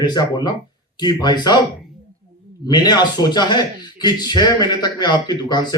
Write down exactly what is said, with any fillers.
ऐसा बोलना कि भाई साहब मैंने आज सोचा है कि छह महीने तक मैं आपकी दुकान से